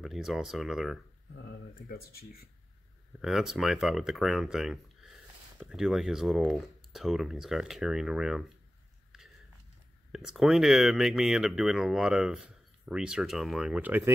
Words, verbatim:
But he's also another... Uh, I think that's a chief. And that's my thought with the crown thing. But I do like his little totem he's got carrying around. It's going to make me end up doing a lot of research online, which I think